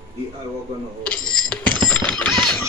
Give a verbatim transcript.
I, I was gonna hold it.